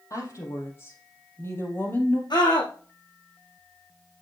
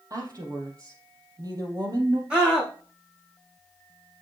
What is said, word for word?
Afterwards, neither woman nor... Ah!